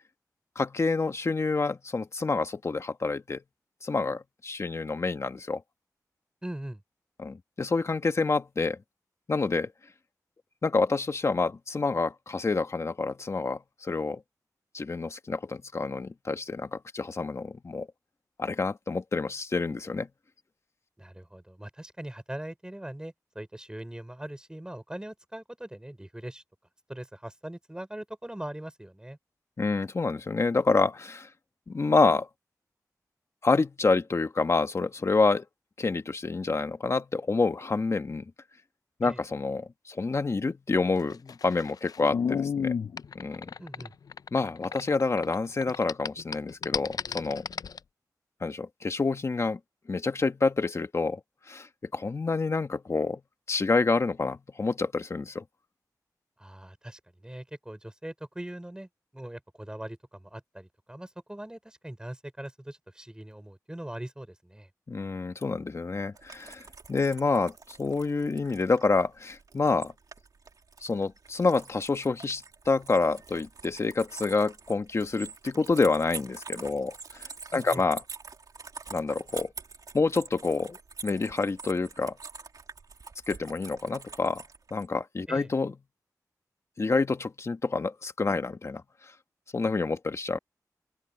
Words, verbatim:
家計の収入は、その妻が外で働いて、妻が収入のメインなんですよ。うんうん。うん。で、そういう関係性もあって、なので、なんか私としては、まあ、妻が稼いだ金だから、妻がそれを自分の好きなことに使うのに対して、なんか口挟むのも、あれかなって思ったりもしてるんですよね。なるほど。ま、確かに働いていればね、そういった収入もあるし、まあ、お金を使うことでね、リフレッシュとかストレス発散につながるところもありますよね。うん、そうなんですよね。だから、まあ、ありっちゃありというか、まあ、それそれは権利としていいんじゃないのかなって思う反面、なんかええ。その、そんなにいるって思う場面も結構あってですね。うん。うんうん。まあ、私がだから男性だからかもしんないんですけど、その、なんでしょう、化粧品がめちゃくちゃいっぱいあったりすると、え、こんなになんかこう、違いがあるのかなと思っちゃったりするんですよ。ああ、確かにね、結構女性特有のね、もうやっぱこだわりとかもあったりとか、ま、そこがね、確かに男性からするとちょっと不思議に思うっていうのはありそうですね。うーん、そうなんですよね。で、まあ、そういう意味で、だから、まあ、その妻が多少消費したからといって生活が困窮するっていうことではないんですけど、なんか、うんうん。まあ、なんだろう、こう、もうちょっとこう、メリハリというか、つけてもいいのかなとか、なんか意ええ。外と意外と貯金とかな少ないなみたいな、そんな風に思ったりしちゃう。